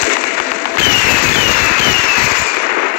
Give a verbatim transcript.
(no speech)